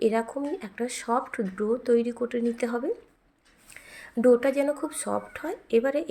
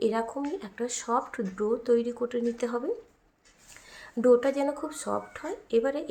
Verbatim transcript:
এরকমই একটা soft do তৈরি করে নিতে হবে। ডোটা যেন খুব সফট হয়। এবারে